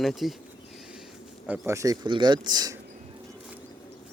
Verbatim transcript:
আর পাশেই ফুল গাছ।